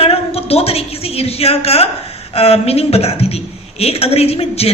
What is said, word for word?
उनको दो तरीके से ईर्ष्या का मीनिंग बता दी थी। एक अंग्रेजी में